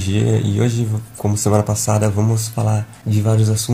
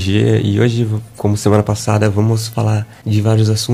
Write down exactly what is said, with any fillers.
E hoje, como semana passada, vamos falar de vários assuntos